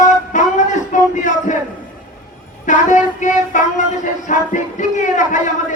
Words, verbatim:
বাংলাদেশ বন্দী আছেন, তাদেরকে বাংলাদেশের স্বার্থে টিকিয়ে রাখাই আমাদের